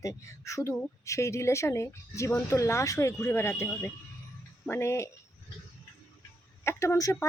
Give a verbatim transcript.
থাকতে, শুধু সেই রিলেশনে জীবন্ত লাশ হয়ে ঘুরে বেড়াতে হবে। মানে একটা মানুষের